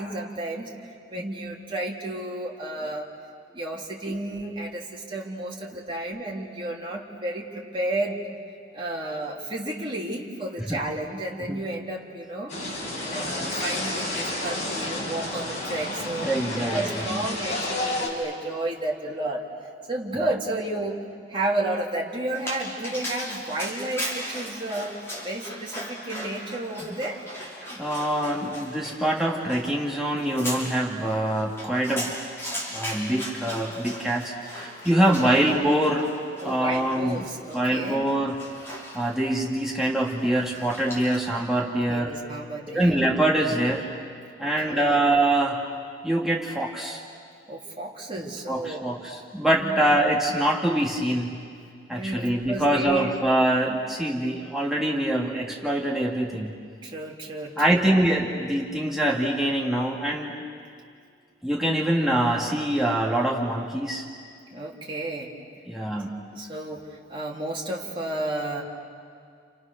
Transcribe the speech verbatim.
sometimes when you try to uh, you're sitting at a system most of the time and you're not very prepared uh, physically for the challenge, and then you end up you know uh, finding it difficult to even walk on the track. So a Exactly. strong actually do enjoy that a lot. So good, so you have a lot of that. Do you have do they have wildlife which is uh, very specific in nature over there? On this part of trekking zone, you don't have uh, quite a uh, big uh, big cats. You have wild boar, Oh, wild um, boars. wild Okay. boar. Uh, these these kind of deer, spotted deer, sambar deer. Yes, Baba Even deer. leopard is there, and Okay. uh, you get fox, Oh, foxes. fox, Oh, fox. But uh, it's not to be seen actually mm, because because of they. uh, see the already we have exploited everything. True, true, I true. think uh, the things are regaining now, and you can even uh, see a lot of monkeys. Okay. Yeah, So, uh, most of uh,